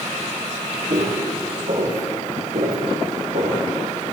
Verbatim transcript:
(no speech)